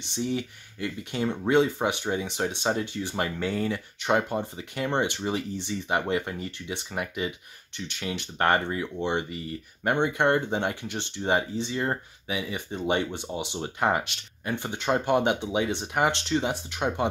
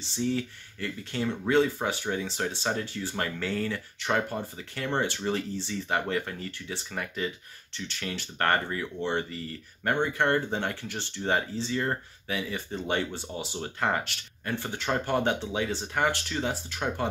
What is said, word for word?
See, it became really frustrating, so I decided to use my main tripod for the camera. It's really easy. That way, if I need to disconnect it to change the battery or the memory card, then I can just do that easier than if the light was also attached. And for the tripod that the light is attached to, that's the tripod